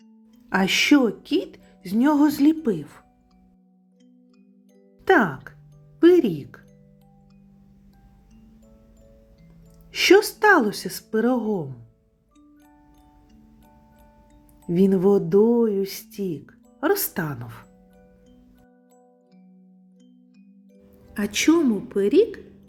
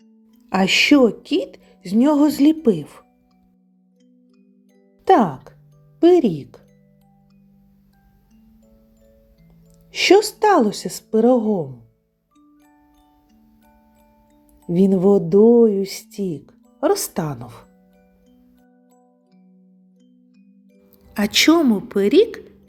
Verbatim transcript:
А що кіт з нього зліпив? Так, пиріг. Що сталося з пирогом? Він водою стік, розтанув. А чому пиріг